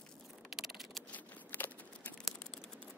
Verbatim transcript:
(no speech)